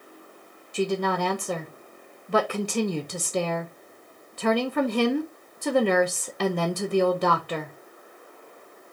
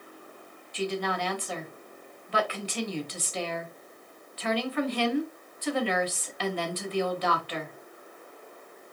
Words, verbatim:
She did not answer, but continued to stare, turning from him to the nurse and then to the old doctor.